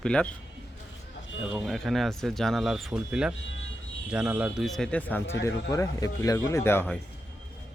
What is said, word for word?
Pillar এবং এখানে আছে জানালার ফুল পিলার। জানালার দুই সাইডে সানসিডের উপরে এই পিলারগুলি দেওয়া হয়।